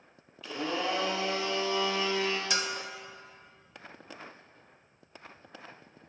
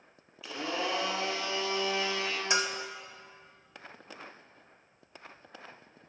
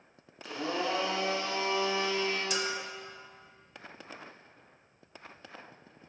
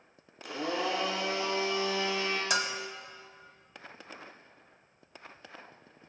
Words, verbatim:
(no speech)